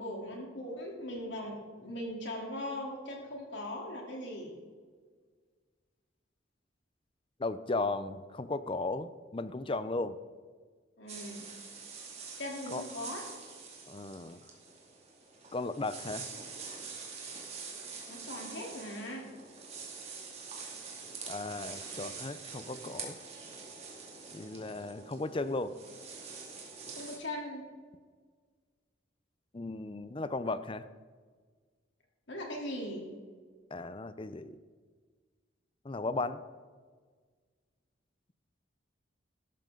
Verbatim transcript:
Ủa, mắm cuốn mình vòng mình tròn vo chân không có là cái gì? Đầu tròn, không có cổ. Mình cũng tròn luôn. Ừ. Chân có. Không có. À. Con lật đật hả? Nó tròn hết mà. À, tròn hết, không có cổ. Thì là không có chân luôn. Không có chân. Ừ, nó là con vật hả? Nó là cái gì? À, nó là cái gì? Nó là quả bánh.